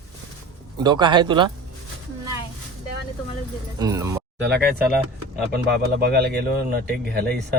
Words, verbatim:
डोका आहे तुला? नाही, देवाने तुम्हालाच दिलं. त्याला काय, चला आपण बाबाला बघायला गेलो, नटेक घ्यायला इसा